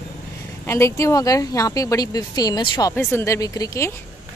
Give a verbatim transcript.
and देखती हूँ अगर यहाँ पे एक बड़ी फेमस शॉप है सुंदर बेकरी के,